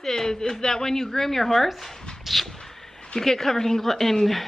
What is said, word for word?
Is, is that when you groom your horse, you get covered in, in